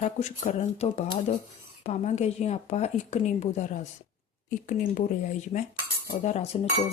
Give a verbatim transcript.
ਕੁਛ ਕਰਨ ਤੋਂ ਬਾਅਦ ਪਾਵਾਂਗੇ ਜੀ ਆਪਾਂ ਇੱਕ ਨਿੰਬੂ ਦਾ ਰਸ। ਇੱਕ ਨਿੰਬੂ ਲਿਆ ਜੀ ਮੈਂ, ਉਹਦਾ ਰਸ ਨਿਚੋੜ